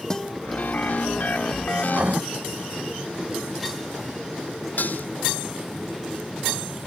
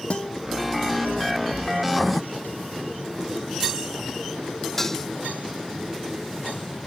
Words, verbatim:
(no speech)